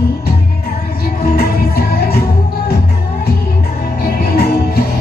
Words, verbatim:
(no speech)